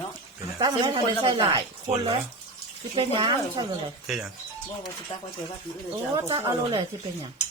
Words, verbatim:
เนาะตั้งให้คนใส่หลายคนเลยที่เป็นยังใช่เลยใช่ยังโอ้ตั้งเอาโลเลยที่เป็นยัง